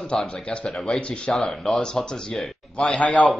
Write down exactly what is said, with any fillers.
Sometimes I guess, but they're way too shallow and not as hot as you. If I hang out